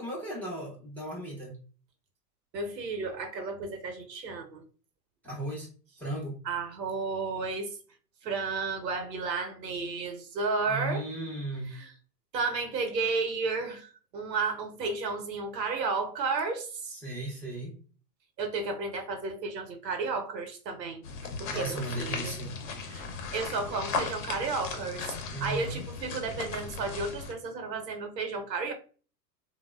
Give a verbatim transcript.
Como é o que da, da marmita? Meu filho, aquela coisa que a gente ama. Arroz, frango. Arroz, frango, a milanesa. Hum. Também peguei uma, um feijãozinho cariocas. Sei, sei. Eu tenho que aprender a fazer feijãozinho cariocas também. Porque Nossa, uma delícia. Eu só como feijão cariocas. Hum. Aí eu tipo fico dependendo só de outras pessoas para fazer meu feijão carioca.